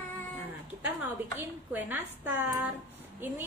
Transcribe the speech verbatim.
Nah, kita mau bikin kue nastar. Ini